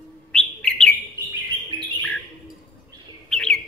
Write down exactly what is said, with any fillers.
(no speech)